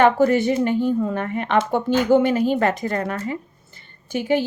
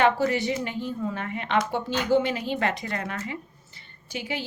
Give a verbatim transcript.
आपको रिजिड नहीं होना है, आपको अपनी ईगो में नहीं बैठे रहना है, ठीक है।